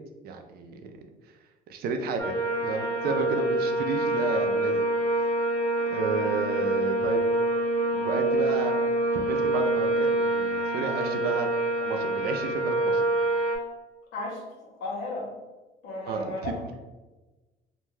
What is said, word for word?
يعني اشتريت حاجة زي ما زي ما كده ما بتشتريش، لا يا عم لازم. آه طيب. وانت بقى كملت بعد ما رجعت من سوريا، عشت بقى في مصر؟ بتعيشي فين بقى في مصر؟ عشت في القاهرة وأنا اه انت صغيرة.